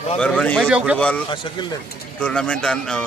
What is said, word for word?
Parbhani football tournament